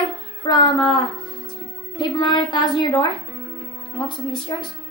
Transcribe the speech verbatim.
from uh, Paper Mario Thousand Year Door. I want some Easter eggs.